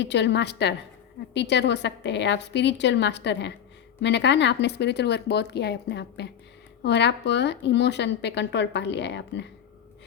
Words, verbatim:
Spiritual master, teacher हो सकते हैं आप, स्पिरिचुअल मास्टर हैं। मैंने कहा ना आपने स्पिरिचुअल वर्क बहुत किया है अपने आप पे, और आप इमोशन पे कंट्रोल पा लिया है आपने।